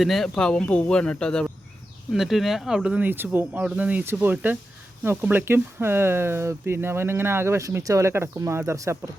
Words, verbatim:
ഇതിന് പാവം പോവുകയാണ് കേട്ടോ. അത് എന്നിട്ട് പിന്നെ അവിടെ നിന്ന് നീച്ച് പോവും. അവിടെ നിന്ന് നീച്ച് പോയിട്ട് നോക്കുമ്പോഴേക്കും പിന്നെ അവനിങ്ങനെ ആകെ വിഷമിച്ച പോലെ കിടക്കും ആദർശ് അപ്പുറത്ത്.